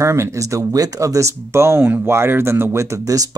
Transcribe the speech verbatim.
determine, is the width of this bone wider than the width of this bone?